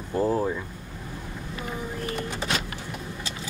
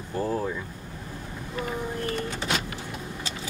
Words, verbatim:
Boy. Boy.